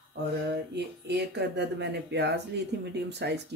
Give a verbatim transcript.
और ये एक अदद मैंने प्याज ली थी मीडियम साइज़ की,